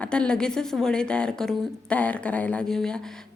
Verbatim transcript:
आता लगेचच वडे तयार करू तयार करायला घेऊया.